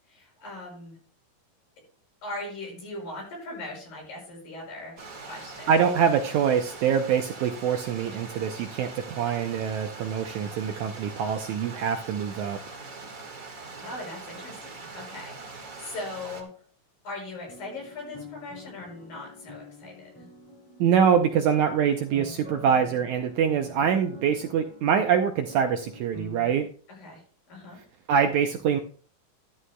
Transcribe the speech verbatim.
Um, are you do you want the promotion, I guess, is the other I question. don't have a choice. They're basically forcing me into this. You can't decline a promotion. It's in the company policy. You have to move up. Oh, that's interesting. Okay. So, are you excited for this promotion or not so excited? No, because I'm not ready to be a supervisor. And the thing is, I'm basically my I work in cybersecurity, right? Okay. Uh-huh. I basically